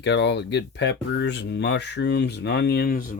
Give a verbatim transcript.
Got all the good peppers and mushrooms and onions and